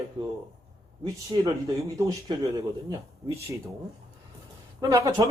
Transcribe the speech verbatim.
그 위치를 이동, 이동시켜줘야 되거든요. 위치 이동. 그러면 아까 점